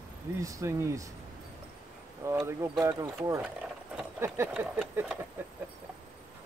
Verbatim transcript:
These thingies, uh, they go back and forth.